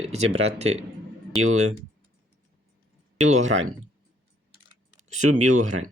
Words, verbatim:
зібрати білу, білу грань. Всю білу грань.